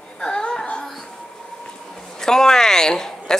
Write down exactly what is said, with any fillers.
Come on. Let's